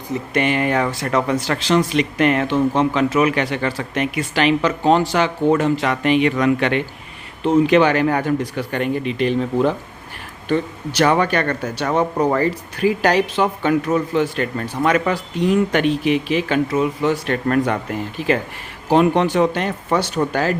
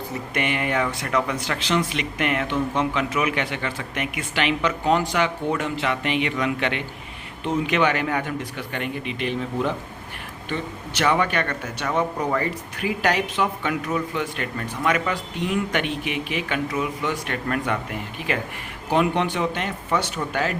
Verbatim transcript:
लिखते हैं या सेट ऑफ इंस्ट्रक्शंस लिखते हैं तो उनको हम कंट्रोल कैसे कर सकते हैं, किस टाइम पर कौन सा कोड हम चाहते हैं ये रन करे, तो उनके बारे में आज हम डिस्कस करेंगे डिटेल में पूरा। तो जावा क्या करता है, जावा provides three types of control flow statements. हमारे पास तीन तरीके के कंट्रोल फ्लो स्टेटमेंट्स आते हैं, ठीक है। कौन कौन से होते हैं? फर्स्ट होता है